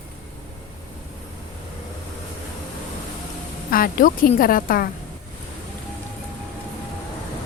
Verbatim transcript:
Aduk hingga rata.